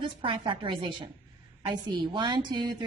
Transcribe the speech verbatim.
this prime factorization. I see one, two, three.